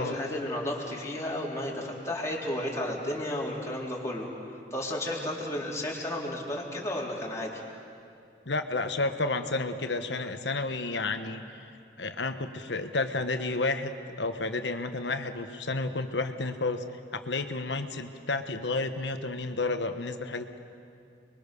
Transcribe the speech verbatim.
في الحاجات اللي نضجت فيها ودماغي تفتحت ووعيت على الدنيا والكلام ده كله. انت اصلا شايف تالتة شايف ثانوي بالنسبه لك كده ولا كان عادي؟ لا لا شايف طبعا ثانوي كده، عشان ثانوي يعني انا كنت في تالتة اعدادي واحد او في اعدادي عامة واحد، وفي ثانوي كنت واحد تاني خالص. عقليتي والمايند سيت بتاعتي اتغيرت مية وتمانين درجة بالنسبة لحاجات